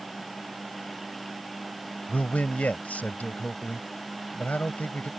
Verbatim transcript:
We'll win yet, said Dick hopefully, but I don't think we can...